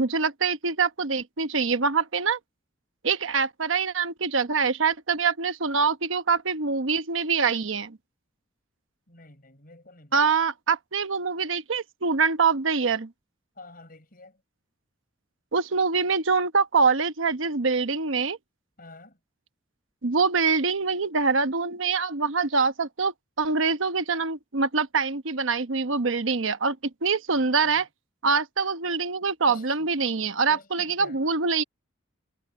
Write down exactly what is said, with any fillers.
मुझे लगता है ये चीज आपको देखनी चाहिए वहां पे ना। एक एफराई नाम की जगह है, शायद कभी आपने सुना हो क्योंकि वो काफी मूवीज में भी आई है। नहीं नहीं, मेरे को नहीं आ, पता। आपने वो मूवी देखी है स्टूडेंट ऑफ द ईयर? हाँ हाँ, देखिए। उस मूवी में जो उनका कॉलेज है जिस बिल्डिंग में, हाँ। वो बिल्डिंग वही देहरादून में है। आप वहां जा सकते हो। अंग्रेजों के जन्म मतलब टाइम की बनाई हुई वो बिल्डिंग है और इतनी सुंदर है। आज तक उस बिल्डिंग में कोई बस प्रॉब्लम भी नहीं है और बस आपको ठीक लगेगा है। भूल भुलैया।